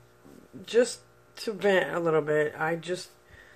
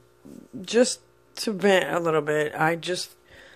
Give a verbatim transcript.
just to vent a little bit, I just